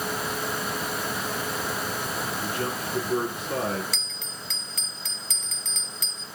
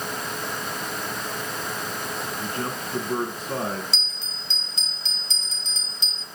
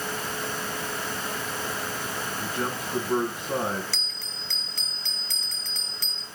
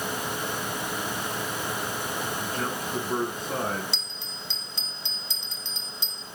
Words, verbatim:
Jump to the bird's side.